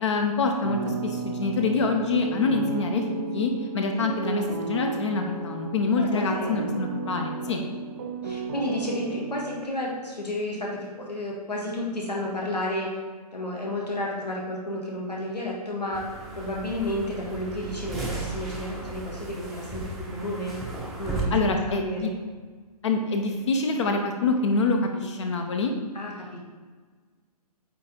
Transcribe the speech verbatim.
ehm, porta molto spesso i genitori di oggi a non insegnare ai figli, ma in realtà anche della mia stessa generazione, il Napoletano. Quindi Ma molti ragazzi non lo davvero? sanno parlare. Sì. Quindi dicevi pri quasi prima suggerivi il fatto che qua ehm, quasi tutti sanno parlare, diciamo è molto raro trovare qualcuno che non parli il dialetto, ma probabilmente da quello che dici nelle prossime generazioni questo diventerà sempre più comune, come Allora, difficoltà è di che en è difficile trovare qualcuno che non lo capisce a Napoli. Ah, capi